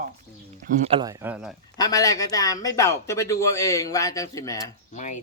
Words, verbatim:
อร่อยอร่อยทำอะไรก็ตามไม่บอกจะไปดูเอาเองว่าจังสิแม่ไม่